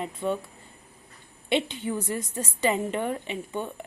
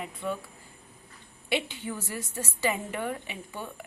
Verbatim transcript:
network. It uses the standard input